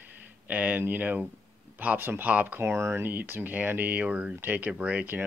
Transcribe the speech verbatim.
and, you know, pop some popcorn, eat some candy, or take a break, you know.